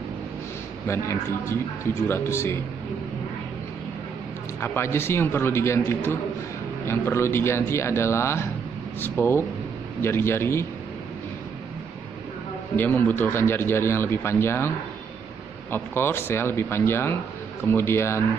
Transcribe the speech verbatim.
ban M T G tujuh ratus C. Apa aja sih yang perlu diganti itu? Yang perlu diganti adalah spoke, jari-jari. Dia membutuhkan jari-jari yang lebih panjang, of course ya, lebih panjang. Kemudian